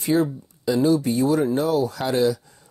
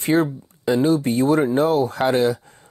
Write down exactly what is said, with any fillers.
if you're a newbie, you wouldn't know how to